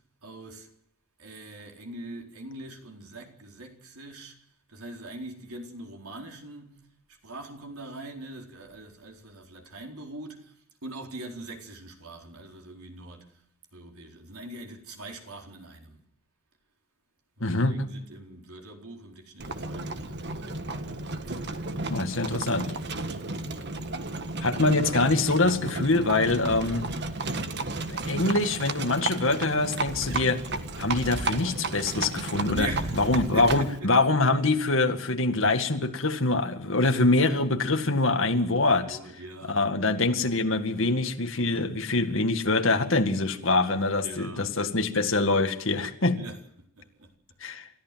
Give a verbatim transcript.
aus äh, Engl, Englisch und Sächsisch. Das heißt eigentlich die ganzen romanischen Sprachen kommen da rein, ne? Das, alles, alles was auf Latein beruht und auch die ganzen sächsischen Sprachen, alles was irgendwie nordeuropäisch ist. Das sind eigentlich zwei Sprachen in einem. Mhm. Die sind im Wörterbuch, im Dictionary. Das ist ja interessant. Hat man jetzt gar nicht so das Gefühl, weil ähm, Englisch, wenn du manche Wörter hörst, denkst du dir, haben die dafür nichts Besseres gefunden? Oder warum, warum, warum haben die für, für den gleichen Begriff nur oder für mehrere Begriffe nur ein Wort? Äh, und dann denkst du dir immer, wie wenig, wie viel, wie viel wenig Wörter hat denn diese Sprache, ne, dass, ja. dass das nicht besser läuft hier.